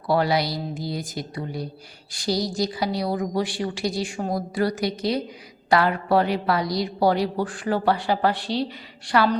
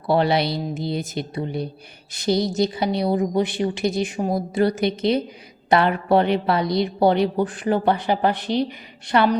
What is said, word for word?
কলাইন দিয়েছে তুলে। সেই যেখানে উর্বশী উঠেছে সমুদ্র থেকে, তারপরে বালির পরে বসলো পাশাপাশি, সামনে